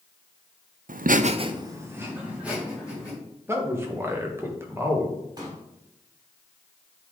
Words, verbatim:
That was why I put them out.